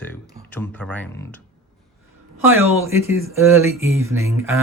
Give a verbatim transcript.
do, jump around. Hi all, it is early evening and